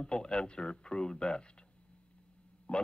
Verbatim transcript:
Simple answer proved best.